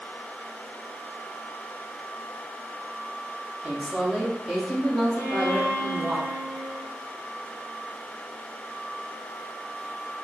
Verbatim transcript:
And slowly basting the melted butter in water.